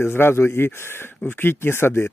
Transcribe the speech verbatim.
зразу і в квітні садити.